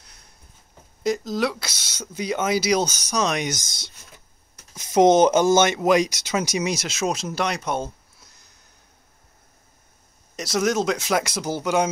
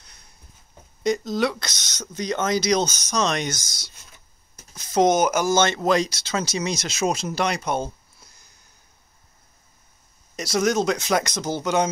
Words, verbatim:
It looks the ideal size for a lightweight twenty metre shortened dipole. It's a little bit flexible, but I'm